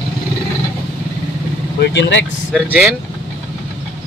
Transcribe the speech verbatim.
Virgin Rex. Virgin?